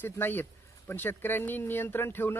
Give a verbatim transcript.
नाहीत, पण शेतकऱ्यांनी नियंत्रण ठेवणं